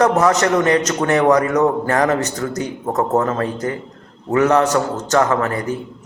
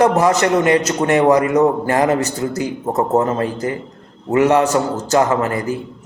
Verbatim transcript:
కొత్త భాషలు నేర్చుకునే వారిలో జ్ఞాన విస్తృతి ఒక కోణమైతే, ఉల్లాసం, ఉత్సాహం అనేది